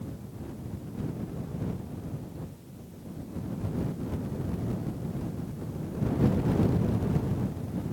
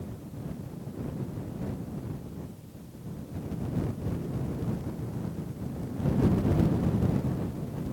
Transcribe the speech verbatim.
(no speech)